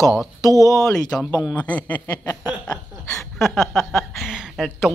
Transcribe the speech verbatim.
cỏ tua lì tròn bông. Trông